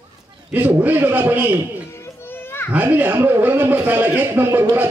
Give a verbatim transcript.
यसो हुँदै गर्दा पनि हामीले हाम्रो वडा नम्बर चारलाई एक नम्बर वडा